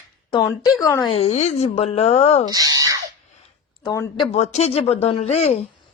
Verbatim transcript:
ତଣ୍ଟି କ'ଣ ହେଇଯିବ ଲୋ? ତଣ୍ଟି ବଥେଇ ଯିବ ଦନରେ।